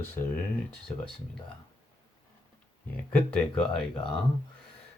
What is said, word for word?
것을 지적하십니다. 예, 그때 그 아이가